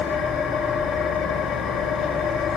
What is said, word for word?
(no speech)